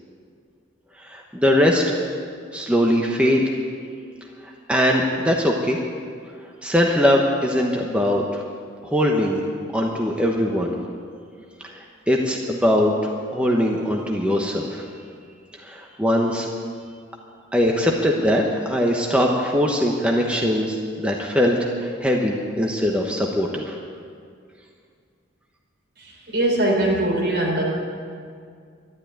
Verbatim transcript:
The rest slowly fade, and that's okay. Self love isn't about holding onto everyone, it's about holding onto yourself. Once I accepted that, I stopped forcing connections that felt heavy instead of supportive. Yes, I can totally understand.